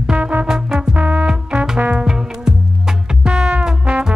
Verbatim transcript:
(no speech)